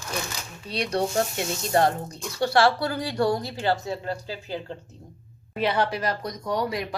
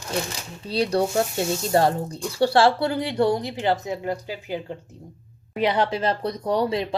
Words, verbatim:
ये दो कप चने की दाल होगी। इसको साफ करूँगी, धोऊंगी, फिर आपसे अगला स्टेप शेयर करती हूँ। यहाँ पे मैं आपको दिखाऊँ, मेरे पास